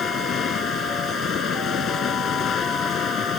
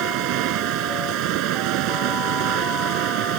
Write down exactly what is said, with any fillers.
(no speech)